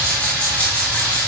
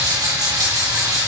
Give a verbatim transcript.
(no speech)